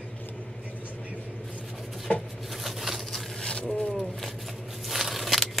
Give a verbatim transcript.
Oh.